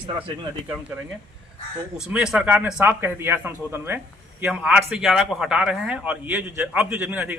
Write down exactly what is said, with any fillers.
इस तरह सेविंग अधिकरण करेंगे। तो उसमें सरकार ने साफ कह दिया है संशोधन में कि हम आठ से ग्यारह को हटा रहे हैं और ये जो अब जो जमीन अधिकरण